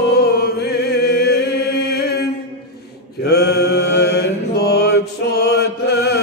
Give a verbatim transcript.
και δόξα